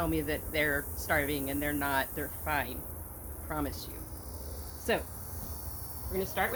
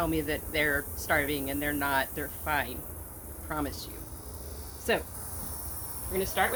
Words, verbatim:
tell me that they're starving and they're not. They're fine. Promise you. So, we're going to start with